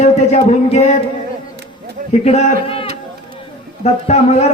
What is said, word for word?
त्याच्या भूमिकेत इकडं दत्ता मगर